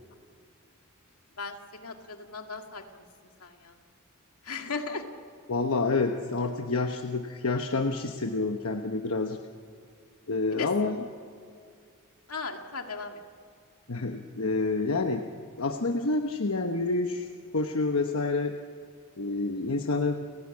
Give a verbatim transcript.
Ben seni hatırladığımdan daha sakinsin sen ya. Vallahi evet, artık yaşlılık, yaşlanmış hissediyorum kendimi birazcık. Bir Ee, de ama Aa, lütfen devam et. Ee, yani aslında güzel bir şey yani, yürüyüş, koşu vesaire, ee, insanı